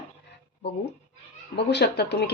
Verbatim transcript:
बघू बघू शकता तुम्ही